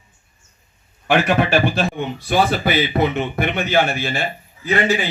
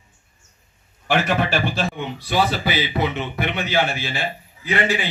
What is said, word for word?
அடுக்கப்பட்ட புத்தகமும் சுவாசப்பையை போன்று பெருமதியானது என இரண்டினை